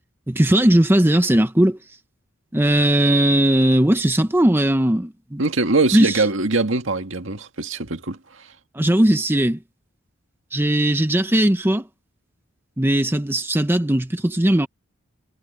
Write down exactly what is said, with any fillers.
qu'il faudrait que je fasse d'ailleurs, ça a l'air cool. Euh... Ouais, c'est sympa en vrai, hein. Ok, moi aussi, il y a Plus, Gab- Gabon, pareil, Gabon, ça peut, ça peut être cool. j'avoue, c'est stylé. J'ai j'ai déjà fait une fois, mais ça, ça date donc je peux plus trop te souvenir. Mais